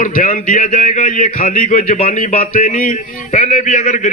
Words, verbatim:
ध्यान दिया जाएगा। ये खाली कोई जुबानी बातें नहीं, पहले भी अगर